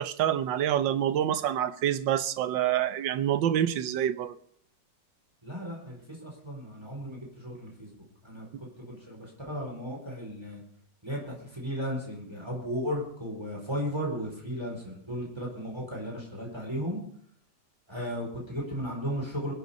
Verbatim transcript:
اشتغل من عليها، ولا الموضوع مثلا على الفيس بس، ولا يعني الموضوع بيمشي ازاي برضه؟ لا لا، الفيس اصلا انا عمري ما جبت شغل من الفيسبوك. انا كنت كنت شغ- بشتغل على مواقع ال- اللي هي بتاعت الفريلانسنج، اب وورك وفايفر وفريلانسر، دول الثلاث مواقع اللي انا اشتغلت عليهم. آه وكنت جبت من عندهم الشغل